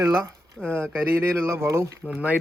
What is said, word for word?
ഉള്ള കരിയിലയിലുള്ള വളവും നന്നായി